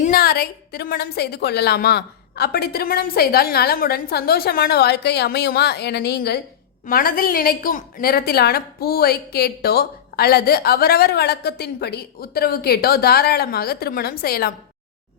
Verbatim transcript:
இன்னாரை திருமணம் செய்து கொள்ளலாமா, அப்படி திருமணம் செய்தால் நலமுடன் சந்தோஷமான வாழ்க்கை அமையுமா என நீங்கள் மனதில் நினைக்கும் நிறத்திலான பூவை கேட்டோ அல்லது அவரவர் வழக்கத்தின்படி உத்தரவு கேட்டோ தாராளமாக திருமணம் செய்யலாம்.